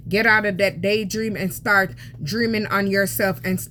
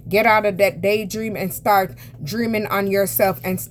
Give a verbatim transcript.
Get out of that daydream and start dreaming on yourself and